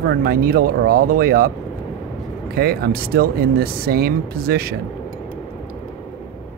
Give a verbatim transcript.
and my needle are all the way up. Okay, I'm still in this same position.